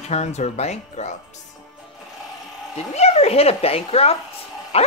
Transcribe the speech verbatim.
turns or bankrupts. Did we ever hit a bankrupt? I